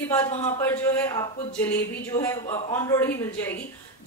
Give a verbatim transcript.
के बाद वहां पर जो है आपको जलेबी जो है ऑन रोड ही मिल जाएगी।